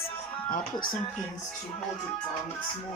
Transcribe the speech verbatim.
I'll put some pins to hold it down. It's more